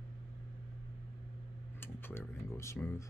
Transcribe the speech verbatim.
Hopefully everything goes smooth.